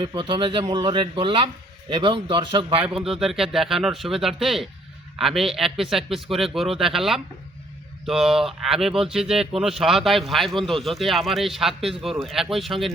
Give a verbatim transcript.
প্রথমে যে মূল্য রেট বললাম এবং দর্শক ভাই বন্ধুদেরকে দেখানোর সুবিধার্থে আমি এক পিস এক পিস করে গরু দেখালাম। তো আমি বলছি যে কোনো সহায়তায় ভাই বন্ধু যদি আমার এই সাত পিস গরু একই সঙ্গে